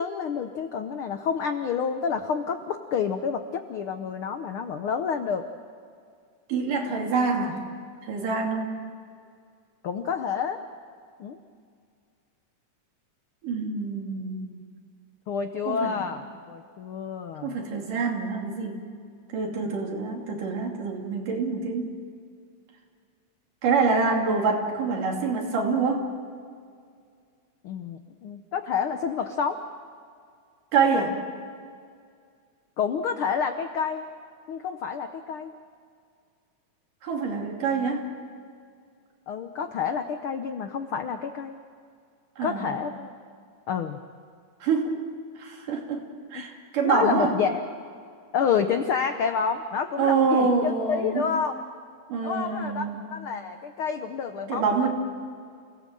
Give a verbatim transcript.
lớn lên được, chứ còn cái này là không ăn gì luôn, tức là không có bất kỳ một cái vật chất gì vào người nó mà nó vẫn lớn lên được. Ý là thời gian à? Thời gian cũng có thể. Ừ. Ừ. Thua chưa? Không phải, Thua chưa? Không phải thời gian mà là cái gì? Từ từ từ từ từ từ đã, từ từ bình tĩnh bình tĩnh. Cái này là đồ vật, không phải là sinh vật sống đúng không? Ừ. Có thể là sinh vật sống. Cây à? Cũng có thể là cái cây, nhưng không phải là cái cây. Không phải là cái cây nhá. Ừ, có thể là cái cây nhưng mà không phải là cái cây. Có à. thể. Ừ. Cái bóng là một dạng. Ừ, chính xác, cái bóng. Nó cũng là một dạng chân lý đúng không? Ừ. Đúng không? Đó, đó là cái cây cũng được, là cái bóng. bóng.